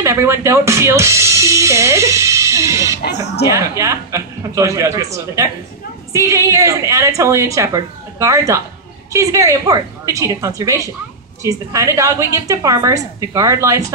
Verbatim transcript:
Everyone don't feel cheated. Yeah, yeah. I'm sorry, guys. Get a little bit there. C J here is an Anatolian Shepherd, a guard dog. She's very important to cheetah conservation. She's the kind of dog we give to farmers to guard livestock.